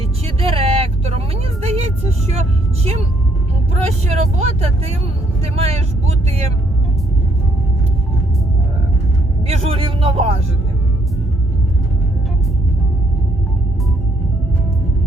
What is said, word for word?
чи директором. Мені здається, що чим проще робота, тим ти маєш бути більш урівноваженим.